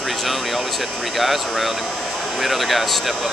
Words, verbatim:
Free zone, he always had three guys around him. We had other guys step up